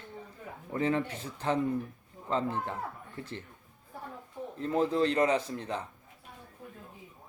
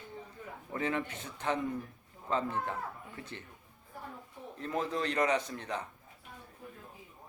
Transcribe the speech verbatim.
우리는 비슷한 과입니다. 그치? 이모도 일어났습니다.